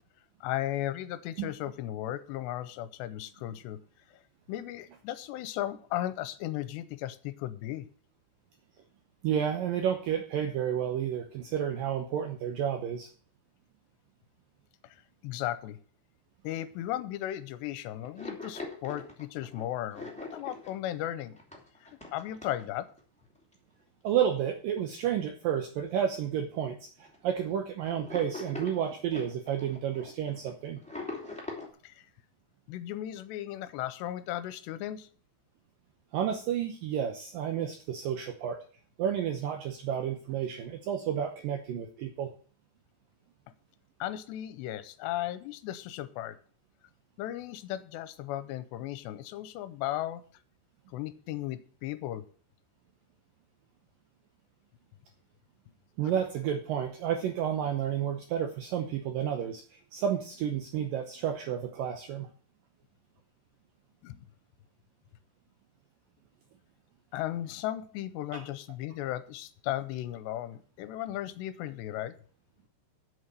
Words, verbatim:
I read that teachers often work long hours outside of school too. Maybe that's why some aren't as energetic as they could be. Yeah, and they don't get paid very well either, considering how important their job is. Exactly. If we want better education, we need to support teachers more. What about online learning? Have you tried that? A little bit. It was strange at first, but it has some good points. I could work at my own pace and rewatch videos if I didn't understand something. Did you miss being in a classroom with other students? Honestly, yes, I missed the social part. Learning is not just about information, it's also about connecting with people. Honestly, yes. I miss the social part. Learning is not just about the information, it's also about connecting with people. Well, that's a good point. I think online learning works better for some people than others. Some students need that structure of a classroom. And some people are just better at studying alone. Everyone learns differently, right?